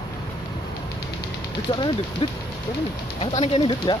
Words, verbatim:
Bicaranya deg-deg. Ini, aku tak nengke ini deg ya.